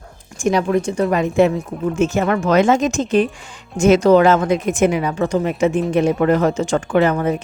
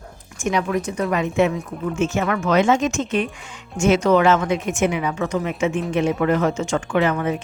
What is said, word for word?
চেনা পরিচিতর বাড়িতে আমি কুকুর দেখি আমার ভয় লাগে ঠিকই, যেহেতু ওরা আমাদেরকে চেনে না। প্রথম একটা দিন গেলে পরে হয়তো চট করে আমাদেরকে